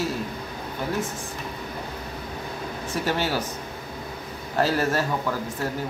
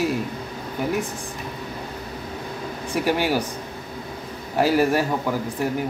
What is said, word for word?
felices. Así que amigos, ahí les dejo para que ustedes mismos